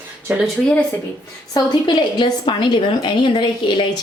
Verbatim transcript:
ચલો જોઈએ રેસીપી. સૌથી પહેલાં એક ગ્લાસ પાણી લેવાનું, એની અંદર એક ઇલાયચી